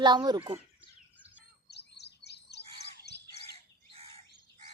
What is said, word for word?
இல்லாமல் இருக்கும்.